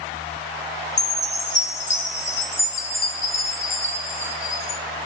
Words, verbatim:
(no speech)